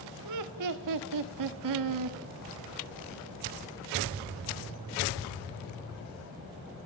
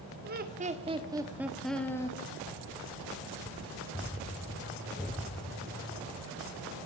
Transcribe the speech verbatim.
(no speech)